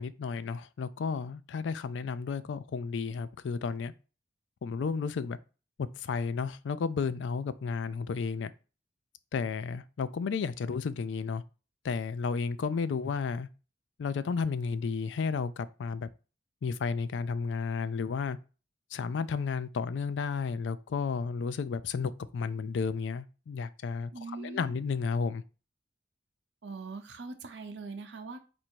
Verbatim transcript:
นิดหน่อยเนาะ แล้วก็ถ้าได้คำแนะนำด้วยก็คงดีครับ คือตอนเนี้ยผมเริ่มรู้สึกแบบหมดไฟเนาะ แล้วก็ เบิร์นเอาต์ กับงานของตัวเองเนี่ย แต่เราก็ไม่ได้อยากจะรู้สึกอย่างงี้เนาะ แต่เราเองก็ไม่รู้ว่า เราจะต้องทำยังไงดีให้เรากลับมาแบบมีไฟในการทำงาน หรือว่าสามารถทำงานต่อเนื่องได้ แล้วก็รู้สึกแบบสนุกกับมันเหมือนเดิม เงี้ย อยากจะอืขอคำแนะนำนิดม หนึ่งอะครับผม อ๋อ เข้าใจเลยนะคะว่า